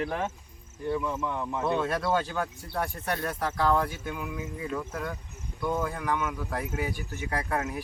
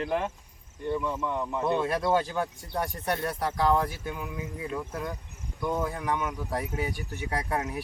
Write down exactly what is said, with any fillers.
हो ह्या दोघांची बातचीत अशी चालली असता का आवाज येते म्हणून मी गेलो तर तो ह्यांना म्हणत होता इकडे याची तुझी काय कारण हे